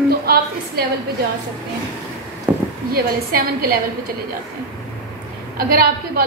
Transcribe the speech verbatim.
तो आप इस लेवल पे जा सकते हैं, ये वाले सेवन के लेवल पे चले जाते हैं। अगर आपके